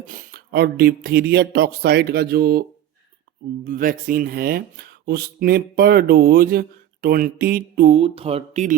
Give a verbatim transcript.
और diphtheria toxoid का जो वैक्सीन है उसमें पर डोज ट्वेंटी टू थर्टी